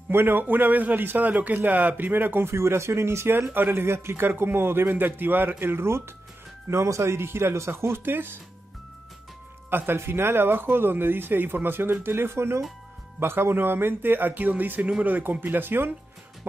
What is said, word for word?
Bueno, una vez realizada lo que es la primera configuración inicial, ahora les voy a explicar cómo deben de activar el root. Nos vamos a dirigir a los ajustes, hasta el final abajo donde dice información del teléfono, bajamos nuevamente aquí donde dice número de compilación.